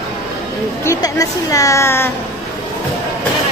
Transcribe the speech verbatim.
Kita na sila.